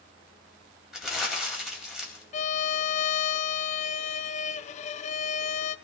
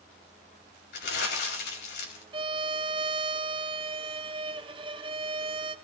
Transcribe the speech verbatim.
(no speech)